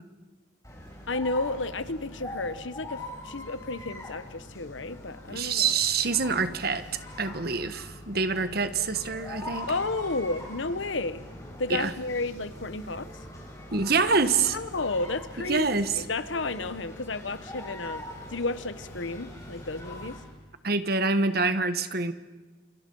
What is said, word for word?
I know, like, I can picture her. She's like a, she's a pretty famous actress too, right? But I don't know. She's an Arquette, I believe. David Arquette's sister, I think. Oh, no way. The guy yeah. who married, like, Courtney Cox? Yes! Oh, that's crazy. Yes. That's how I know him, because I watched him in, um, did you watch, like, Scream? Like, those movies? I did. I'm a diehard Scream